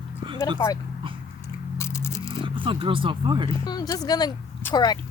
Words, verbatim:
I'm gonna fart. I thought girls don't fart. I'm just gonna correct